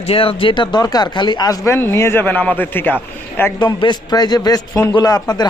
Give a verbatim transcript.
যেটা দরকার খালি আসবেন নিয়ে যাবেন আমাদের থেকে একদম বেস্ট প্রাইজে বেস্ট ফোনগুলো আপনাদের